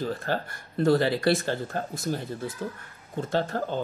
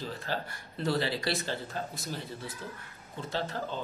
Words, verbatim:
जो था दो हज़ार इक्कीस का जो था उसमें है जो दोस्तों कुर्ता था और